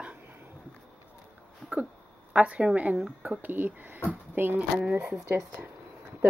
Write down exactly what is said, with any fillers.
ice cream and cookie thing, and this is just the